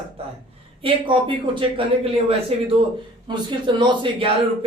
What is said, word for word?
सकता है। एक कॉपी को चेक करने के लिए वैसे भी दो मुश्किल से नौ से ग्यारह रुपये